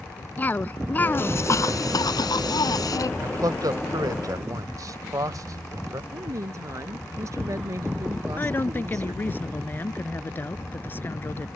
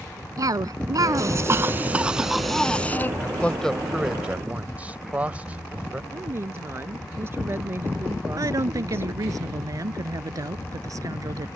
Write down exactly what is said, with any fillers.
No, no. Plucked up courage at once, crossed the threatening. In the meantime, Mister Red made the clean cross. I don't think any reasonable man could have a doubt that the scoundrel did